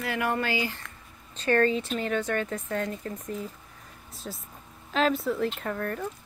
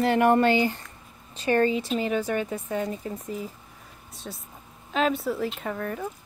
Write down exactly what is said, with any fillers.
And all my cherry tomatoes are at this end. You can see it's just absolutely covered. Oh,